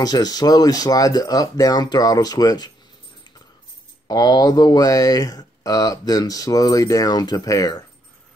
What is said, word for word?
So slowly slide the up-down throttle switch all the way up, then slowly down to pair.